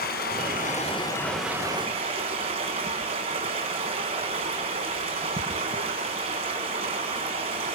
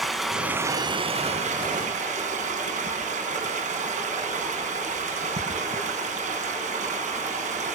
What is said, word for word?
(no speech)